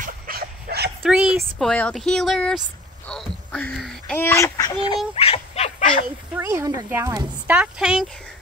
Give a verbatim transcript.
three spoiled healers, and cleaning a three hundred gallon stock tank.